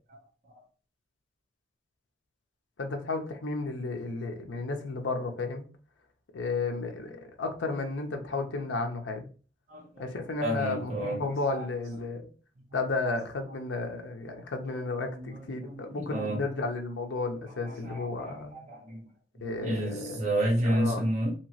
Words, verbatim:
فانت بتحاول تحميه من اللي اللي من الناس اللي بره، فاهم؟ آم، اكتر من ان انت بتحاول تمنع عنه حاجه. انا شايف ان احنا فاهمك اه. موضوع ال ال- بتاع ده خد منا يعني خد مننا وقت كتير. ممكن اه نرجع للموضوع الاساسي اللي هو آه، الزواج يعني آه، سنه